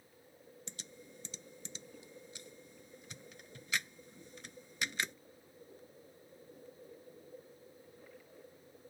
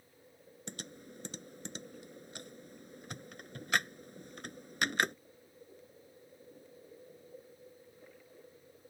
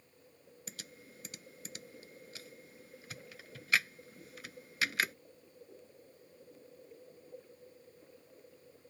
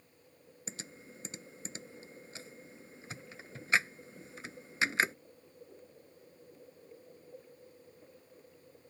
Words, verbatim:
(no speech)